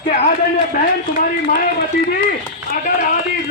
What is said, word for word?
कि आदरणीय बहन तुम्हारी मायावती जी अगर आदि